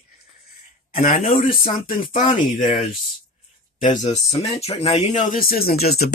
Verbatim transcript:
And I noticed something funny. There's, there's a cement truck. Now, you know, this isn't just a